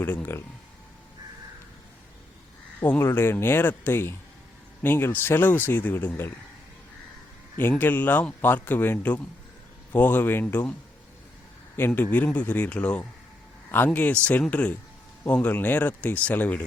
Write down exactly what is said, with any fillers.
விடுங்கள். உங்களுடைய நேரத்தை நீங்கள் செலவு செய்து விடுங்கள். எங்கெல்லாம் பார்க்க வேண்டும், போக வேண்டும் என்று விரும்புகிறீர்களோ அங்கே சென்று உங்கள் நேரத்தை செலவிடுங்கள்.